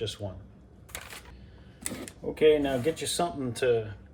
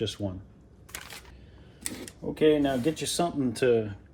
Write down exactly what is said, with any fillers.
Just one. Okay, now get you something to